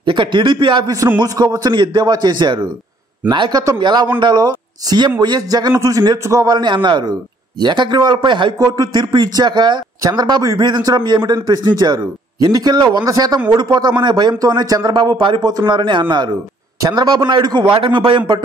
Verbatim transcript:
ఇక టీడీపీ ఆఫీసును మూసుకోవచ్చని ఎద్దేవా చేశారు. నాయకత్వం ఎలా ఉండాలో సీఎం వైఎస్ జగన్ ను చూసి నేర్చుకోవాలని అన్నారు. ఏకగ్రీవాలపై హైకోర్టు తీర్పు ఇచ్చాక చంద్రబాబు విభేదించడం ఏమిటని ప్రశ్నించారు. ఎన్నికల్లో వంద శాతం ఓడిపోతామనే భయంతోనే చంద్రబాబు పారిపోతున్నారని అన్నారు. చంద్రబాబు నాయుడుకు ఓటమి భయం పట్టు